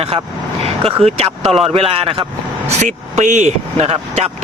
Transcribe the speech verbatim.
นะครับก็คือจับตลอดเวลานะครับสิบปีนะครับจับ